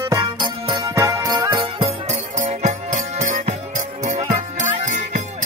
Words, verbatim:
(no speech)